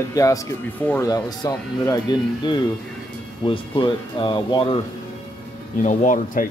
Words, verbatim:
gasket before, that was something that I didn't do, was put uh, water, you know, watertight